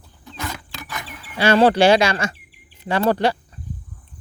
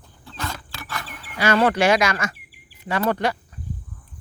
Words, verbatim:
อ่าหมดแล้วดำอ่ะดำหมดแล้ว